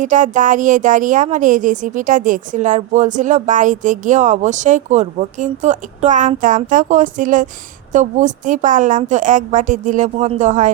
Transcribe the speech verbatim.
এটা দাঁড়িয়ে দাঁড়িয়ে আমার এই রেসিপিটা দেখছিল আর বলছিল বাড়িতে গিয়ে অবশ্যই করব, কিন্তু একটু আমতা আমতা করছিল, তো বুঝতেই পারলাম তো এক বাটি দিলে বন্ধ হয়